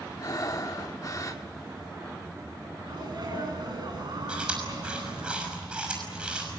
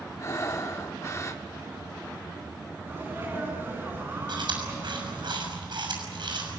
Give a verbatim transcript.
(no speech)